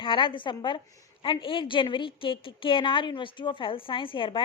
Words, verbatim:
अठारह दिसंबर एंड एक जनवरी के के N R university of health science hair bye